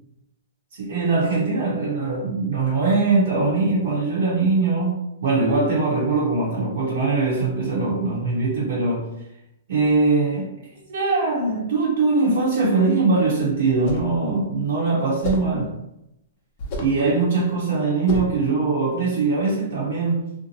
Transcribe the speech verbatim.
Sí, en Argentina, en la- los noventa dos mil cuando yo era niño, bueno, igual tengo recuerdo como hasta los cuatro años, eso empieza los, los mil, ¿viste? Pero eh, ya, tuve, tuve una infancia feliz en varios sentidos, no, no la pasé mal. Y hay muchas cosas de niño que yo aprecio y a veces también